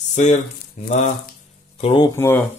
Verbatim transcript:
сыр на крупную